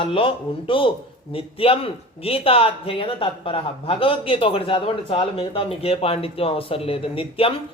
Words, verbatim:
లో ఉంటూ నిత్యం గీతాధ్యయన తత్పర. భగవద్గీత ఒకటి చదవండి చాలు, మిగతా మీకు ఏ పాండిత్యం అవసరం లేదు. నిత్యం